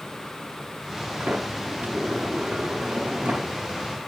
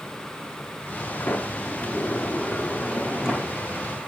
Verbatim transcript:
(no speech)